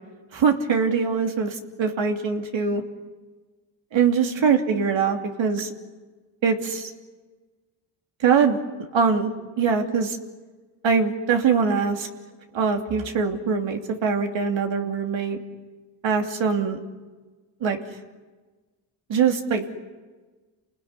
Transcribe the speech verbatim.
what their deal is with with hiking too, and just try to figure it out because it's good. Um, yeah, because I definitely want to ask uh future roommates if I ever get another roommate, ask them like just like